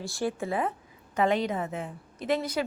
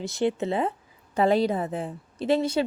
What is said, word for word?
விஷயத்தில் தலையிடாத. இது இங்கிலீஷ்